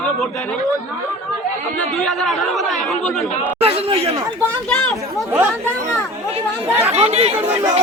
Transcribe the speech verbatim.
vote দেয় না আপনি দুই হাজার আঠারো কথা এখন বলবেন না